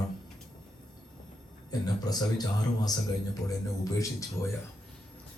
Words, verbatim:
എന്നെ പ്രസവിച്ച് ആറുമാസം കഴിഞ്ഞപ്പോൾ എന്നെ ഉപേക്ഷിച്ചു പോയ